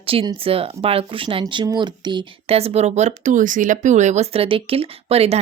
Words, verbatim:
चिंच, बाळकृष्णांची मूर्ती, त्याचबरोबर तुळशीला पिवळे वस्त्र देखील परिधान